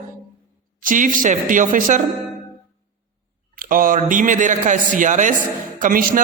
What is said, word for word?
chief safety officer, और D में दे रखा है सी आर एस कमिश्नर